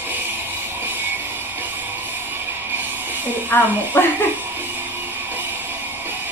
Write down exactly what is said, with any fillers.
El amo.